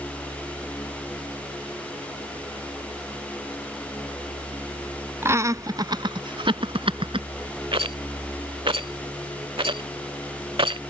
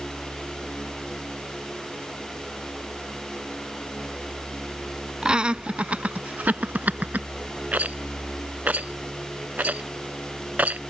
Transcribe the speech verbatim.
(no speech)